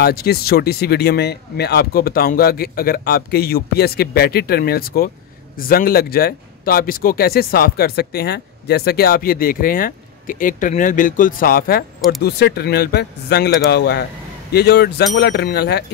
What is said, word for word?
आज की इस छोटी सी वीडियो में मैं आपको बताऊंगा कि अगर आपके यूपीएस के बैटरी टर्मिनल्स को जंग लग जाए तो आप इसको कैसे साफ़ कर सकते हैं। जैसा कि आप ये देख रहे हैं कि एक टर्मिनल बिल्कुल साफ़ है और दूसरे टर्मिनल पर जंग लगा हुआ है। ये जो जंग वाला टर्मिनल है